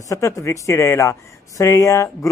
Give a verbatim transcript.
સતત વિકસી રહેલા શ્રેયા